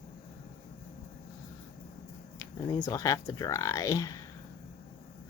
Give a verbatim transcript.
And these will have to dry.